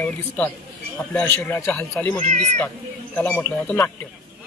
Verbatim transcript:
दिसतात, आपल्या शरीराच्या हालचालीमधून दिसतात, त्याला म्हटलं जातं नाट्य.